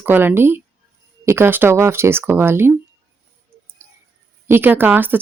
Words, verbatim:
చేసుకోవాలండి. ఇక stove off చేసుకోవాలి. ఇక కాస్త